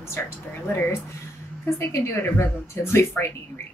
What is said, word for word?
start to bear litters, because they can do it at a relatively frightening rate.